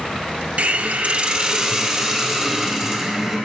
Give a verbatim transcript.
(no speech)